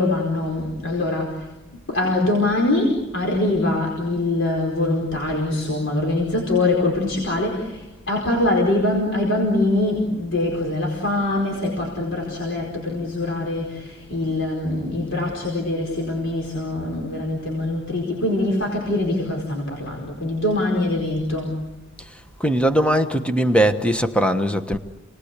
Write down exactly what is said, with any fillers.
Vanno, allora, uh, domani arriva il volontario, insomma, l'organizzatore, quello principale, a parlare dei, ai bambini di cos'è la fame, se porta il braccialetto per misurare il, il braccio e vedere se i bambini sono veramente malnutriti, quindi gli fa capire di che cosa stanno parlando. Quindi domani è l'evento. Quindi da domani tutti i bimbetti sapranno esattamente